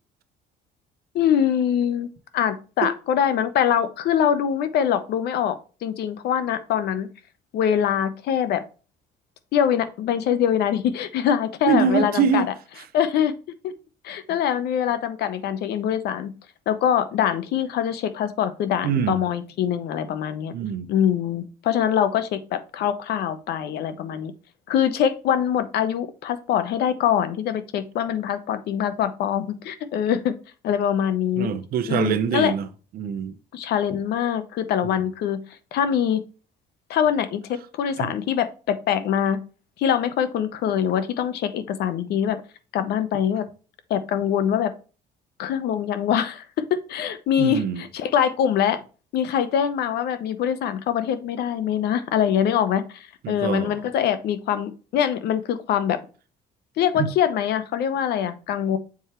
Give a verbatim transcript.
อืมอาจจะก็ได้มั้งแต่เราคือเราดูไม่เป็นหรอกดูไม่ออกจริงๆเพราะว่าณตอนนั้นเวลาแค่แบบเสี้ยววินาไม่ใช่เสี้ยววินาทีเวลาแค่แบบเวลาวินาทีจำกัดอะเออนั่นแหละมันมีเวลาจำกัดในการเช็คอินผู้โดยสารแล้วก็ด่านที่เขาจะเช็คพาสปอร์ตคือด่านอืมตมอีกทีหนึ่งอะไรประมาณเนี้ยอืมอืมเพราะฉะนั้นเราก็เช็คแบบคร่าวๆไปอะไรประมาณนี้คือเช็ควันหมดอายุพาสปอร์ตให้ได้ก่อนที่จะไปเช็คว่ามันพาสปอร์ตจริงพาสปอร์ตปลอมเออ อะไรประมาณนี้เออดูอืมชาเลนจ์ดีนั่นแหละเนาะอืมชาเลนจ์มากคือแต่ละวันคือถ้ามีถ้าวันไหนเช็คผู้โดยสารที่แบบแปลกๆมาที่เราไม่ค่อยคุ้นเคยหรือว่าที่ต้องเช็คเอกสารดีๆแบบกลับบ้านไปแบบแอบกังวลว่าแบบเครื่องลงยังวะมีอืมเช็คไลน์กลุ่มและมีใครแจ้งมาว่าแบบมีผู้โดยสารเข้าประเทศไม่ได้ไหมนะอะไรอย่างเงี้ยนึกออกไหมเออแล้วก็มันมันก็จะแอบมีความเนี่ยมันคือความแบบเรียกว่าเครียดไหมอ่ะเขาเรียกว่าอะไรอ่ะกังวล